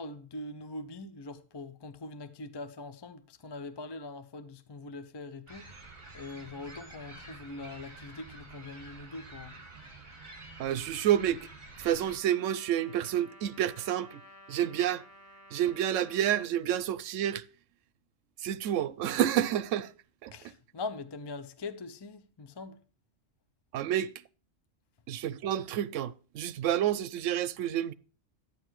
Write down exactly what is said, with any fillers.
De nos hobbies, genre pour qu'on trouve une activité à faire ensemble, parce qu'on avait parlé la dernière fois de ce qu'on voulait faire et tout. Et genre autant qu'on trouve la- l'activité qui nous convient mieux nous deux, quoi. Ah, je suis chaud, mec. De toute façon, tu sais, moi, je suis une personne hyper simple. J'aime bien, j'aime bien la bière, j'aime bien sortir. C'est tout, hein. Non, mais t'aimes bien le skate aussi, il me semble. Ah, mec, je fais plein de trucs, hein. Juste balance et je te dirai ce que j'aime.